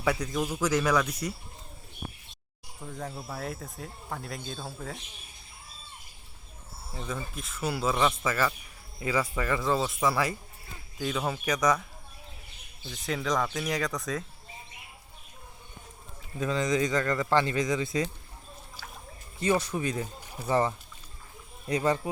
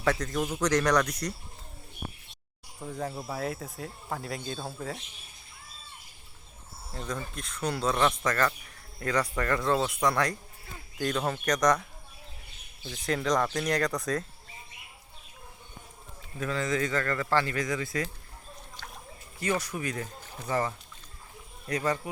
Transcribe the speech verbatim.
পাইতে থেকে উজু করে মেলা দিছি তো জাঙ্গো ভাই আইতেছে পানি ভেঙে এরকম করে দেখুন কি সুন্দর রাস্তাঘাট এই রাস্তাঘাটের অবস্থা নাই তো এইরকম কেদা স্যান্ডেল হাতে নিয়ে গেছে দেখুন এই জায়গাতে পানি ভেজে রয়েছে কি অসুবিধে যাওয়া এবার